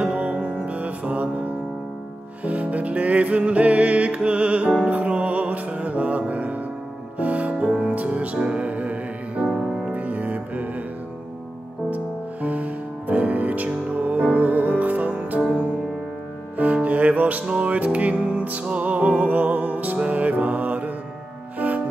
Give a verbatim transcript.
onbevangen. Het leven leek een groot verlangen om te zijn wie je bent. Weet je nog van toen? Jij was nooit kind zoals wij waren.